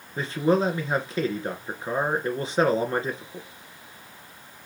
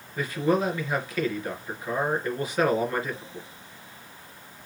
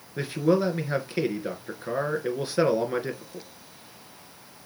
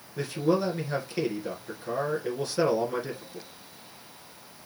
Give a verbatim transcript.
If you will let me have Katie, Doctor Carr, it will settle all my difficulties.